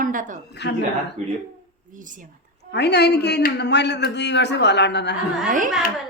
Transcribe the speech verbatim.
अन्डा त खानु भिडियो होइन होइन केही नहुन्न मैले त दुई वर्षै भयो अन्डा नखानु है